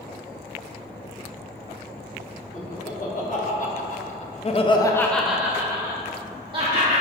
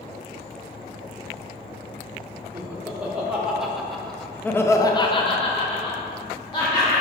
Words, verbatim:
(no speech)